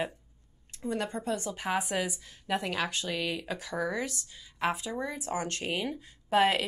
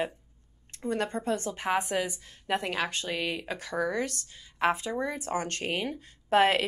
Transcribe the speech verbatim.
when the proposal passes, nothing actually occurs afterwards on chain, but